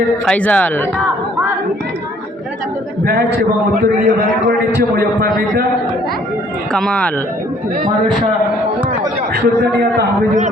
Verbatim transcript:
Faizal batch এবং উত্তরীয় bat করে নিচ্ছে মুজফ্ফর বিদ্যা, কামাল, মাদ্রাসা সুলতানিয়া তাহমিদুল